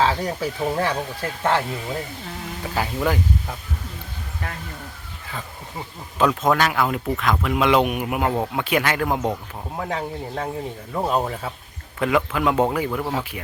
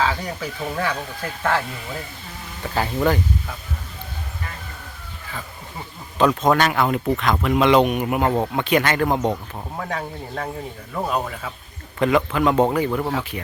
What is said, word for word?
ตาก็ยังไปทงหน้าผมก็ใช้ตาหิวเลยตาหิวเลยครับตาหิวครับตอนพอนั่งเอาเนี่ยปูขาวเพิ่นมาลงมามาบอกมาเขียนให้หรือมาบอกพอผมมานั่งอยู่นี่นั่งอยู่นี่ก็ลงเอาแหละครับเพิ่นเพิ่นมาบอกเลยว่าเรื่องมาเขียน